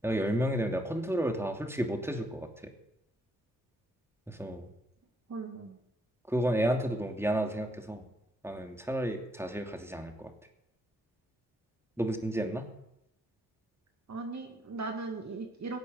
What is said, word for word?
내가 열 명이 되면 내가 컨트롤 다 솔직히 못 해줄 것 같아. 그래서 음. 그건 애한테도 너무 미안하다 생각해서 나는 차라리 자식을 가지지 않을 것 같아. 너무 진지했나? 아니, 나는 이, 이렇게